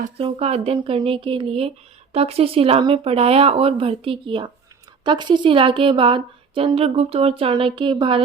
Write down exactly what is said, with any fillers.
शास्त्रों का अध्ययन करने के लिए तक्षशिला में पढ़ाया और भर्ती किया। तक्षशिला के बाद चंद्रगुप्त और चाणक्य भारत